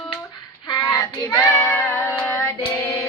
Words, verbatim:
Happy birthday